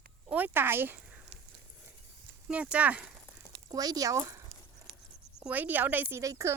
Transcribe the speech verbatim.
โอ้ยตายเนี่ยจ้ากล้วยเดียวกล้วยเดียวได้สีได้เครื่อง